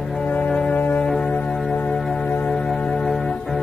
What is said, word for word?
(no speech)